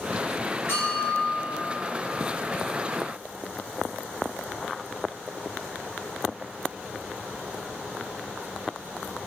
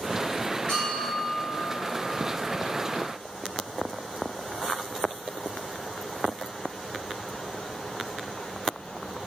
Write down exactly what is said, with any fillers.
(no speech)